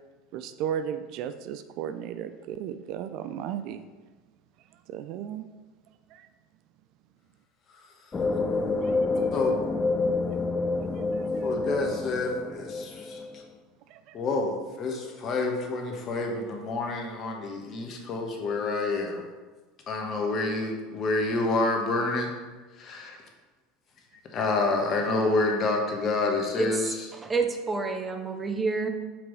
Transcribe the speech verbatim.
Restorative Justice Coordinator. Good God Almighty. What the hell? So, with that said, it's, whoa, it's five twenty-five in the morning on the East Coast where I am. I don't know where you, where you are, Vernon. Uh, I know where Doctor Goddess is. It's, it's four A M over here.